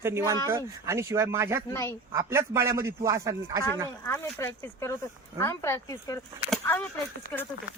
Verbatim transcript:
निवांत आणि शिवाय माझ्याच नाही आपल्याच बाळ्यामध्ये तू असं असे ना आम्ही प्रॅक्टिस करत होतो आम्ही प्रॅक्टिस करत आम्ही प्रॅक्टिस करत होतो